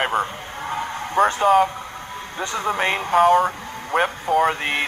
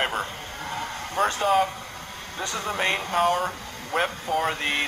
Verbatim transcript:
First off, this is the main power whip for the